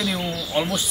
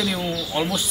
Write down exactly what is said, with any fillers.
ನೀವು ಆಲ್ಮೋಸ್ಟ್